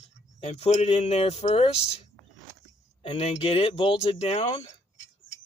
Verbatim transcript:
and put it in there first, and then get it bolted down.